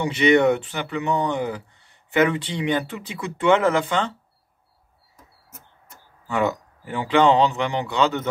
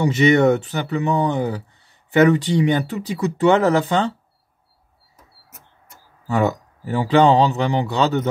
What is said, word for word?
Donc j'ai euh, tout simplement euh, fait à l'outil, il met un tout petit coup de toile à la fin. Voilà. Et donc là, on rentre vraiment gras dedans.